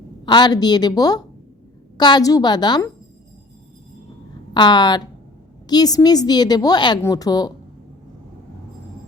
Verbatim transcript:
আর দিয়ে দেব কাজু বাদাম আর কিশমিশ দিয়ে দেব এক মুঠো।